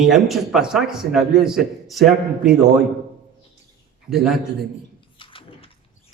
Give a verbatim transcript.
Y hay muchos pasajes en la Biblia que dice, se ha cumplido hoy delante de mí.